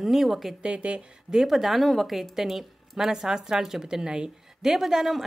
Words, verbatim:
అన్నీ ఒక ఎత్తైతే దీపదానం ఒక ఎత్తని మన శాస్త్రాలు చెబుతున్నాయి. దీపదానం